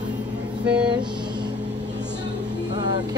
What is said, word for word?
fish, uh,